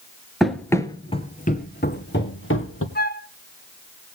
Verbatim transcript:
(no speech)